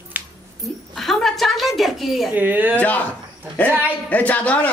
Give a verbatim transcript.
हमरा चाले दे के जा ए ए चादर